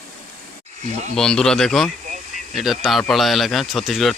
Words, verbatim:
বন্ধুরা দেখো, এটা তারপাড়া এলাকা, ছত্তিশগড়